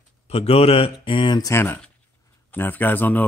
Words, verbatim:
Pagoda, and Tana. Now, if you guys don't know